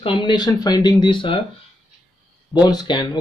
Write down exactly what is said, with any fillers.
combination finding these are bone scan.